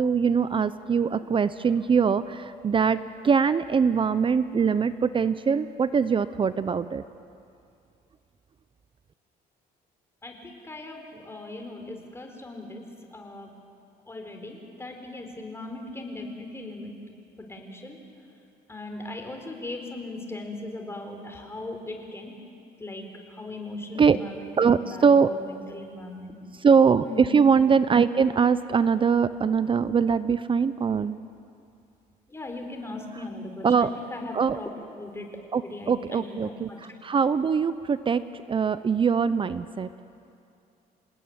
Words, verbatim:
to you know ask you a question here, that can environment limit potential? What is your thought about it? I think I have, uh, you know, discussed on this uh, already that yes, environment can definitely limit potential. And I also gave some instances about how it can, like how emotional Okay, environment can uh, impact our so mental environment. so if you want, then I can ask another another. Will that be fine or? Yeah, you can ask me another question. I Uh, think I have uh, talked about it o- already. I, okay, I okay, know okay. much. How do you protect uh, your mindset?